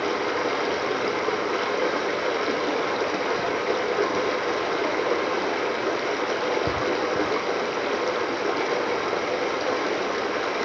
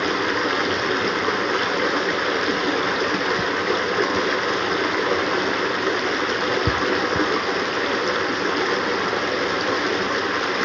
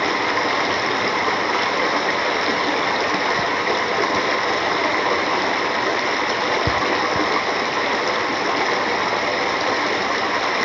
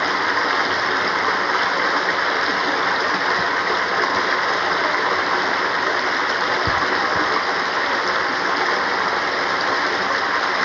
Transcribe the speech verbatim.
(no speech)